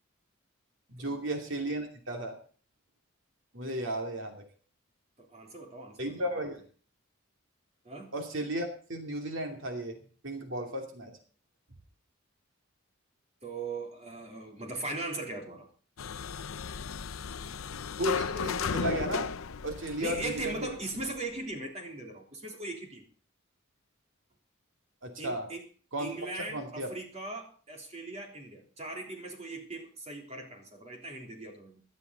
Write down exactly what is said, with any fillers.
जो कि ऑस्ट्रेलिया ने जीता था। मुझे याद है यहाँ तक। तो आंसर बताओ, आंसर सही था भाई। हाँ? ऑस्ट्रेलिया से न्यूजीलैंड था ये पिंक बॉल फर्स्ट मैच। तो आ, मतलब फाइनल आंसर क्या है तुम्हारा? वो खेला गया ना ऑस्ट्रेलिया। एक टीम, मतलब इसमें से कोई एक ही टीम है, इतना हिंट दे रहा हूँ, इसमें से कोई एक ही टीम। अच्छा, इंग्लैंड, अफ्रीका, ऑस्ट्रेलिया, इंडिया, चार ही टीम में से कोई एक टीम सही करेक्ट आंसर बता। इतना हिंट दे दिया तो